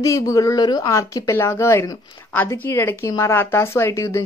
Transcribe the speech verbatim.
ദ്വീപുകളുള്ള ഒരു ആർക്കിപ്പെലാഗോ ആയിരുന്നു. അത് കീഴടക്കി മറാത്താസുമായിട്ട് യുദ്ധം